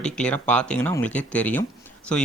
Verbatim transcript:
கிளியராக பார்த்தீங்கன்னா உங்களுக்கே தெரியும். ஸோ